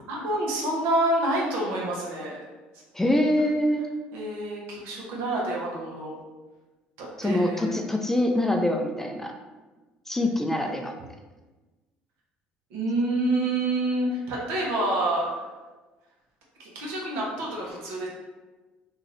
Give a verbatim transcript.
多分そんなないと思いますね。へえ。ええ、給食ならではのものだっその土地て土地ならではみたいな、地域ならではみたいな。うーん、例えば、き給食に納豆とか普通で